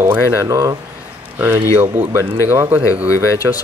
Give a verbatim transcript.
hay là nó uh, nhiều bụi bẩn thì các bác có thể gửi về cho